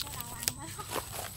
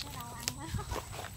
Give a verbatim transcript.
Cái đầu ăn đó.